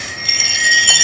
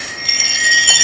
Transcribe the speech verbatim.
(no speech)